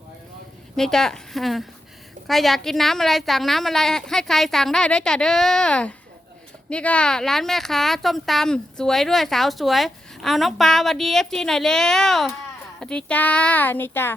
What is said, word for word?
นี่จะใครอยากกินน้ำอะไรสั่งน้ำอะไรให้ใครสั่งได้เลยจ้ะเด้อนี่ก็ร้านแม่ค้าส้มตำสวยด้วยสาวสวยเอาน้องปลาสวัสดีเอฟซีหน่อยเร็วสวัสดีจ้านี่จ้า